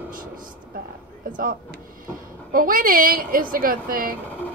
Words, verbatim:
It's just bad. It's all. We're winning is the good thing.